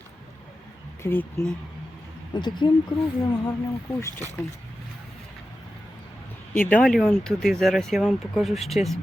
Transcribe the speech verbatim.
квітне. Отаким круглим гарним кущиком. І далі он туди, зараз я вам покажу ще